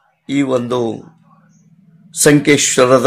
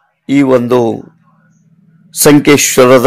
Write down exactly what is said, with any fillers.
ಈ ಒಂದು ಸಂಕೇಶ್ವರದ